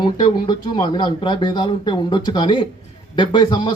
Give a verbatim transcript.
ఉంటే ఉండొచ్చు, మా మీద అభిప్రాయ భేదాలు ఉంటే ఉండొచ్చు, కానీ డెబ్బై సంవత్సరాలు